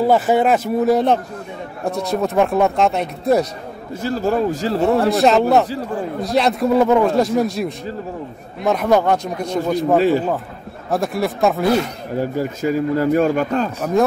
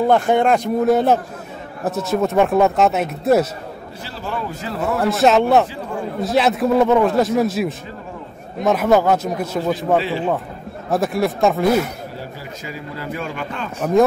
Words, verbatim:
الله خيرات مولانا تشوفوا تبارك الله القاطع قداش. جي البروج جي البروج ان شاء الله نجي عندكم البروج علاش ما نجيوش. مرحبا غانتوما كتشوفوا تبارك الله. هذاك اللي في الطرف الهيل هذا قال لك شاري منها مية وأربعطاش.